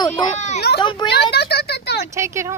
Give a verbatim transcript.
Don't, don't, don't bring no, it. Don't, don't, don't, don't. Take it home.